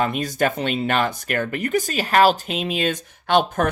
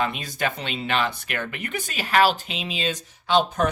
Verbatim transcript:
Um, he's definitely not scared, but you can see how tame he is, how personal